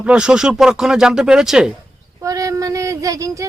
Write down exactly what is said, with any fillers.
আপনার শ্বশুর পরক্ষণে জানতে পেরেছে? পরে মানে যেদিনটা